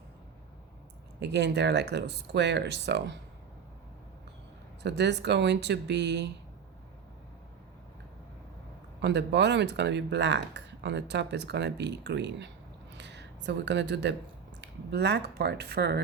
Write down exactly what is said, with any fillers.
Again, they're like little squares. So, so this is going to be, on the bottom it's going to be black. On the top it's going to be green. So we're going to do the black part first.